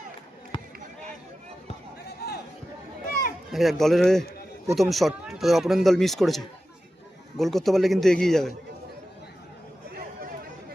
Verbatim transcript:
দেখা যাক দলের হয়ে প্রথম শট তাদের অপোনেন্ট দল মিস করেছে, গোল করতে পারলে কিন্তু এগিয়ে যাবে।